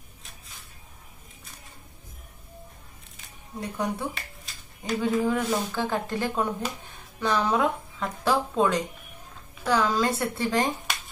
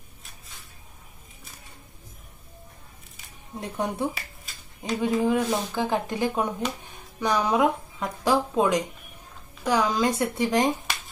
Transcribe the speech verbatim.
देखंतु एभरी भाबरे लंका काटिले कोन हुए ना हमर हाथ पोड़े तो आमे सेथि पई